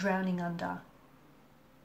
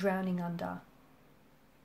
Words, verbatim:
drowning under.